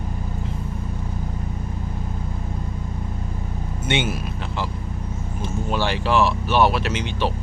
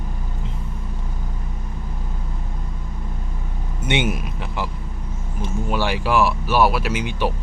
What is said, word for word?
นิ่งนะครับหมุนพวงมาลัยก็รอบก็จะไม่มีตก